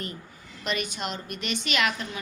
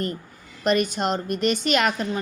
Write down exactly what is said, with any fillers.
परीक्षा और विदेशी आक्रमण